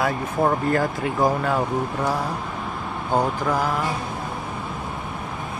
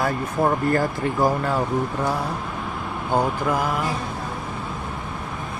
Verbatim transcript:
Euphorbia trigona rubra, otra